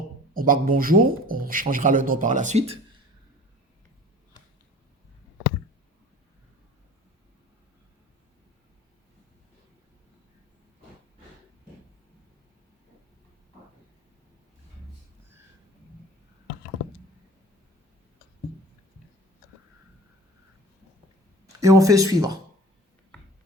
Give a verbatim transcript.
on marque bonjour, on changera le nom par la suite. Et on fait suivant.